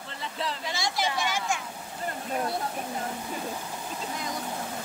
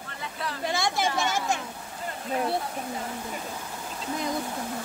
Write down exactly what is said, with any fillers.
Espérate, espérate. Me gusta. Me gusta.